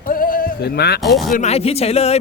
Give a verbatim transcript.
คืนมาโอ้คืนมาให้พีชเฉยเลย